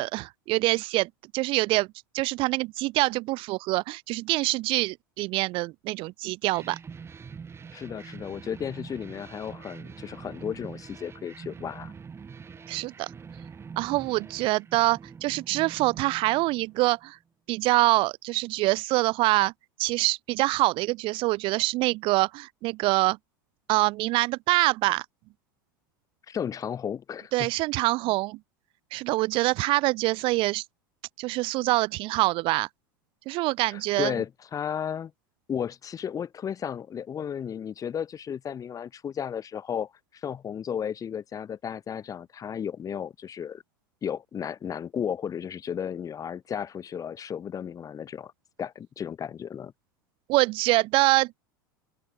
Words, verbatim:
有点写，就是有点，就是它那个基调就不符合，就是电视剧里面的那种基调吧。是的，是的，我觉得电视剧里面还有很就是很多这种细节可以去挖。是的，然后我觉得就是知否他还有一个比较就是角色的话，其实比较好的一个角色，我觉得是那个那个呃明兰的爸爸盛长虹。对，盛长虹，是的，我觉得他的角色也是就是塑造的挺好的吧，就是我感觉对他。我其实我特别想问问你，你觉得就是在明兰出嫁的时候，盛虹作为这个家的大家长，他有没有就是有难难过，或者就是觉得女儿嫁出去了舍不得明兰的这种感这种感觉呢？我觉得